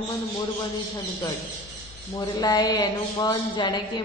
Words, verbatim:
મન મોર બને છલગટ, મોરલાએ એનું મન જાણે કે